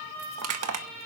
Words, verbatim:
(no speech)